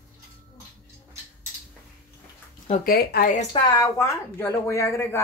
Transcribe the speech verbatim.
Ok, a esta agua yo le voy a agregar